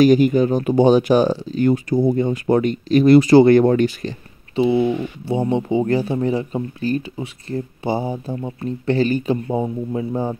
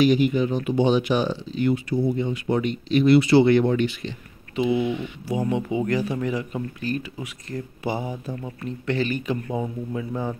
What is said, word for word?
यही कर रहा हूँ तो बहुत अच्छा यूज टू हो गया उस बॉडी यूज टू हो गई है बॉडी इसके। तो वार्म अप हो गया था मेरा कंप्लीट। उसके बाद हम अपनी पहली कंपाउंड मूवमेंट में आते